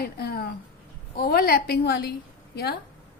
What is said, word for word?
overlapping वाली या